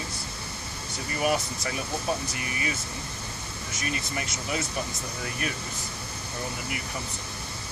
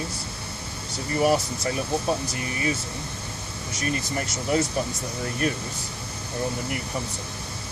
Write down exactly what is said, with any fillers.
So if you ask them, say, look, what buttons are you using? Because you need to make sure those buttons that they use are on the new console.